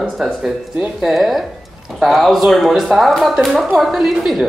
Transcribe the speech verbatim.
Quer dizer que é... Tá, os hormônios tá batendo na porta ali, filho.